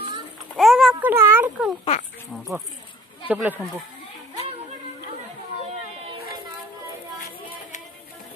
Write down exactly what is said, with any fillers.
ఆడుకుంటా చెప్పులేసుకుంటూ